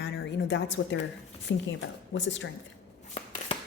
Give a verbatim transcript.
Or, you know, that's what they're thinking about. What's the strength?